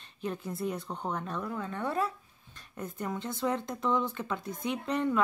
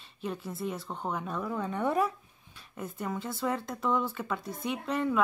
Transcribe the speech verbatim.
y el quince ya escojo ganador o ganadora. Este, mucha suerte a todos los que participen.